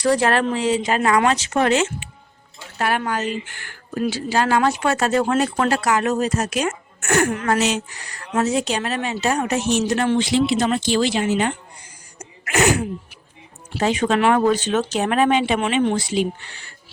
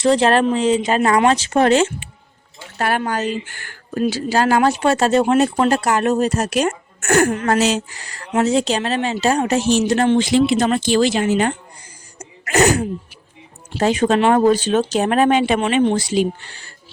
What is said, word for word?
তো যারা যারা নামাজ পড়ে তারা মাই যারা নামাজ পড়ে তাদের ওখানে কোনটা কালো হয়ে থাকে, মানে আমাদের যে ক্যামেরাম্যানটা ওটা হিন্দু না মুসলিম কিন্তু আমরা কেউই জানি না। তাই সুকান মামা বলছিল ক্যামেরাম্যানটা মনে হয় মুসলিম।